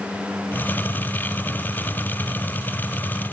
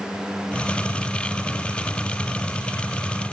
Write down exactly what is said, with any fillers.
(no speech)